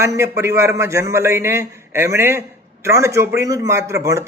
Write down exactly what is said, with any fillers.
સામાન્ય પરિવારમાં જન્મ લઈને એમણે ત્રણ ચોપડીનું જ માત્ર ભણતર